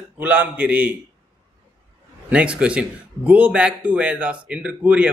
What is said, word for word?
Gulamgiri. Next question, go back to Vedas என்று கூறிய